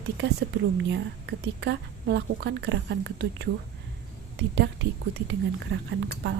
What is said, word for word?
Ketika sebelumnya, ketika melakukan gerakan ketujuh, tidak diikuti dengan gerakan kepala